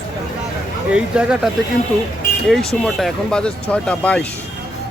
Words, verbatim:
এই জায়গাটাতে কিন্তু এই সময়টা এখন বাজে ছয়টা বাইশ,